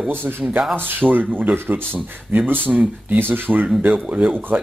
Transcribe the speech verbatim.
russischen Gasschulden unterstützen. Wir müssen diese Schulden der, der Ukraine